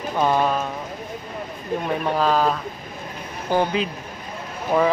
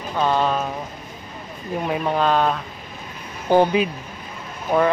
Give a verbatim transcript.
uh, yung may mga COVID or